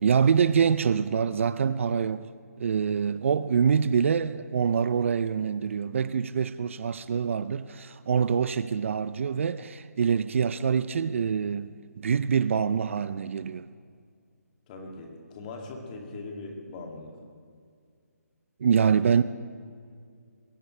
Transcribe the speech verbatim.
Ya bir de genç çocuklar zaten para yok. Ee, o ümit bile onları oraya yönlendiriyor. Belki üç beş kuruş harçlığı vardır. Onu da o şekilde harcıyor ve ileriki yaşlar için e, büyük bir bağımlı haline geliyor. Tabii ki. Kumar çok tehlikeli bir bağımlılık. Yani ben